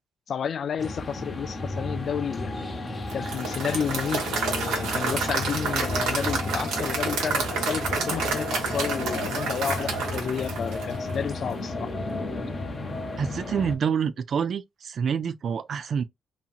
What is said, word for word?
صعبانين عليا لسه خسرانين لسه خسرانين الدوري يعني. كان في سيناريو مميت يعني، كانوا بس عايزين نادي عسكر النادي اللي كان بيحصل في ألفين وثمانية تخسروا وبعدين ضيعوا واحدة أفريقية، فكان سيناريو صعب الصراحة. حسيت ان الدوري الايطالي السنه دي فهو احسن